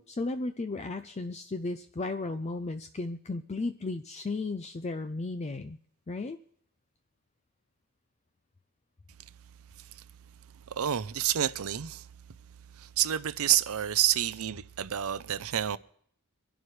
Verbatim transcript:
Celebrity reactions to these viral moments can completely change their meaning, right? Oh, definitely. Celebrities are savvy about that now.